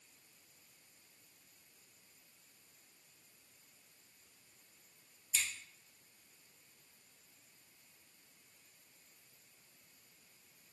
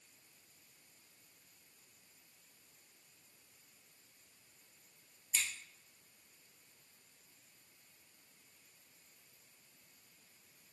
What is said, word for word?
(no speech)